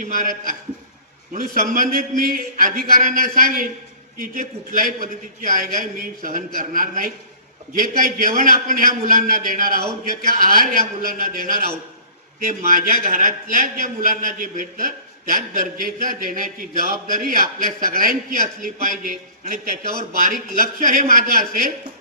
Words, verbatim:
इमारत आहे म्हणून संबंधित मी अधिकाऱ्यांना सांगेन की इथे कुठल्याही पद्धतीची आयगाय मी सहन करणार नाही। जे काही जेवण आपण ह्या मुलांना देणार आहोत, जे काही आहार या मुलांना देणार आहोत ते माझ्या घरातल्या ज्या मुलांना जे भेटतं त्याच दर्जेचा देण्याची जबाबदारी आपल्या सगळ्यांची असली पाहिजे आणि त्याच्यावर बारीक लक्ष हे माझं असेल।